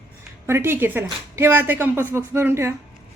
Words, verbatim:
बरं ठीक आहे, चला ठेवा, ते कंपोस्ट बॉक्स भरून ठेवा.